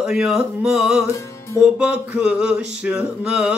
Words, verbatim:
Dayanmaz o bakışına.